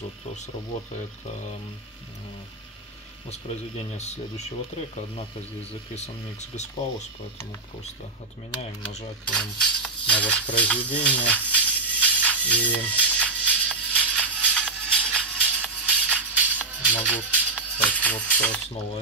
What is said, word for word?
то сработает воспроизведение следующего трека, однако здесь записан микс без пауз, поэтому просто отменяем нажатием на воспроизведение и могу так вот снова